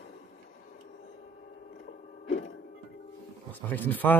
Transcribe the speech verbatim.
Was mache ich denn falsch?